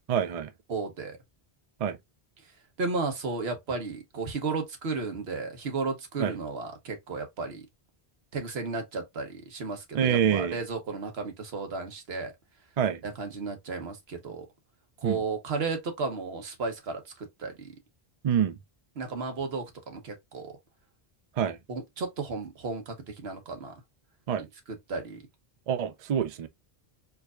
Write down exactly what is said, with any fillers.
はいはい。大手。はい。で、まあそう、やっぱりこう日頃作るんで、日頃作るはい。のは結構やっぱり手癖になっちゃったりしますけど、やっぱ冷え蔵庫の中身と相談して、ー、はい。みたいな感じになっちゃいますけど、うん。こう、カレーとかもスパイスから作ったり、うん。なんか麻婆豆腐とかも結構、はい。おちょっと本、本格的なのかなはい。に作ったり、あ、すごいですね。